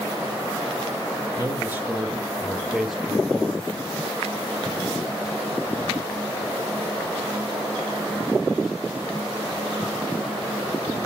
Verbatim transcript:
Let's go to page before.